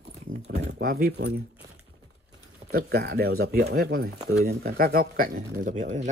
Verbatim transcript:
Con này là quá vip thôi nha. Tất cả đều dập hiệu hết các này, từ những các góc cạnh này đều dập hiệu hết.